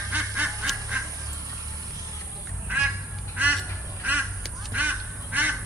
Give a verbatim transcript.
(no speech)